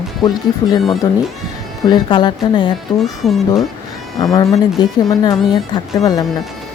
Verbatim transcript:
কলকি ফুলের মতনই, ফুলের কালারটা না এত সুন্দর, আমার মানে দেখে মানে আমি আর থাকতে পারলাম না।